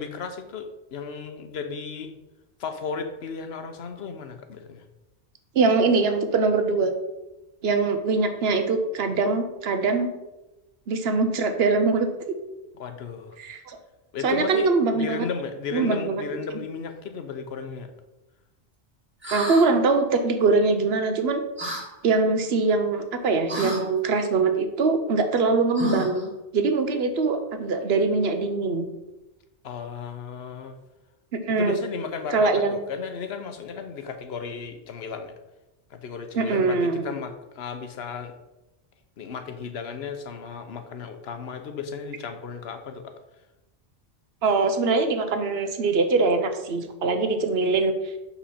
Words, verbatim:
Lebih keras itu yang jadi favorit pilihan orang santu yang mana Kak biasanya? Yang ini, yang tipe nomor dua. Yang minyaknya itu kadang-kadang bisa muncrat dalam mulut. Waduh. Soalnya kan kembang direndam ya? Direndam, direndam di minyak gitu berarti gorengnya. Nah, aku kurang tahu teknik gorengnya gimana, cuman yang si yang apa ya, yang keras banget itu nggak terlalu ngembang. Jadi mungkin itu agak dari minyak dingin. Uh, itu biasanya dimakan bareng yang... karena ini kan maksudnya kan di kategori cemilan ya. Kategori cemilan berarti kita uh, bisa nikmatin hidangannya sama makanan utama itu biasanya dicampurin ke apa tuh Kak? Oh sebenarnya dimakan sendiri aja udah enak sih, apalagi dicemilin